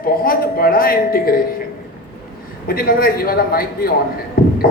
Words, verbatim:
बहुत बड़ा इंटीग्रेशन, मुझे लग रहा है ये वाला माइक भी ऑन है।